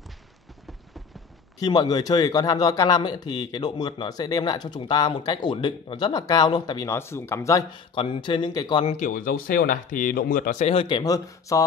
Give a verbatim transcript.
Khi mọi người chơi con Hanzo K năm ấy thì cái độ mượt nó sẽ đem lại cho chúng ta một cách ổn định, nó rất là cao luôn, tại vì nó sử dụng cắm dây. Còn trên những cái con kiểu dâu sale này thì độ mượt nó sẽ hơi kém hơn so